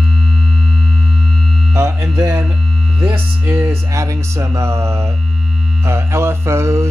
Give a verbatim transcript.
Uh, and then this is adding some uh, uh, L F Os